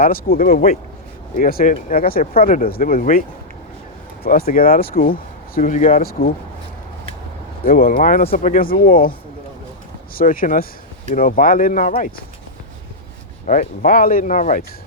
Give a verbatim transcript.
Out of school, they would wait. Like I said, like I said, predators. They would wait for us to get out of school. As soon as we get out of school, they will line us up against the wall, searching us, you know, violating our rights. All right, violating our rights.